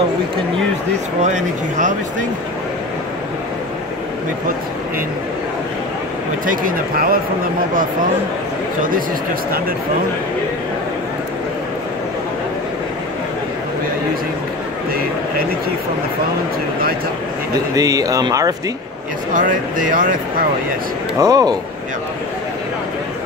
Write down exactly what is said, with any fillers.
We can use this for energy harvesting. We put in, we're taking the power from the mobile phone, so this is just standard phone. We are using the energy from the phone to light up the, the, the um, R F D? Yes, R F, the R F power, yes. Oh! Yeah.